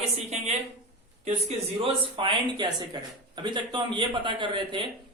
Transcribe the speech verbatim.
सीखेंगे कि उसके जीरोस फाइंड कैसे करें। अभी तक तो हम ये पता कर रहे थे